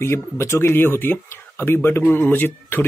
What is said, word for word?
तो ये बच्चों के लिए होती है अभी, बट मुझे थोड़ी